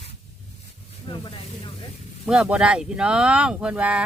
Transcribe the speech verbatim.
เมื่อบ่ได้พี่น้องเอ้ยเมื่อบ่ได้พี่น้องเพิ่นว่า